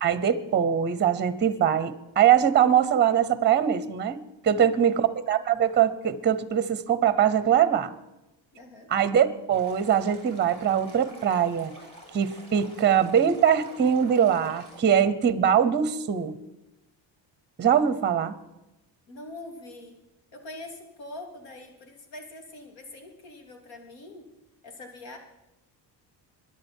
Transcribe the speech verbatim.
Aí depois a gente vai. Aí a gente almoça lá nessa praia mesmo, né? Que eu tenho que me combinar para ver o que, eu- que eu preciso comprar para a gente levar. Aham. Aí depois a gente vai para outra praia, que fica bem pertinho de lá, que é em Tibau do Sul. Já ouviu falar? Não ouvi. Eu conheço pouco daí, por isso vai ser assim, vai ser incrível para mim essa viagem.